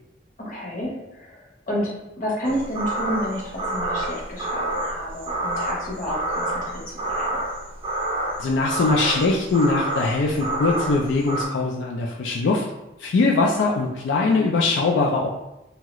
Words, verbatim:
Okay. Und was kann ich denn tun, wenn ich trotzdem mal schlecht geschlafen habe, um tagsüber auch konzentriert zu bleiben? Also nach so einer schlechten Nacht, da helfen kurze Bewegungspausen an der frischen Luft, viel Wasser und kleine überschaubare